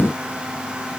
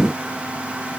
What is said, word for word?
(no speech)